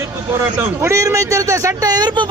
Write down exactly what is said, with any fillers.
போராட்டம், குடியுரிமை திருத்த சட்ட எதிர்ப்பு